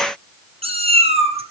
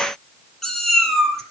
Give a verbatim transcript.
(no speech)